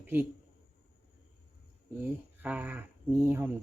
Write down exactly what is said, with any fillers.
พริกมีข่ามีหอม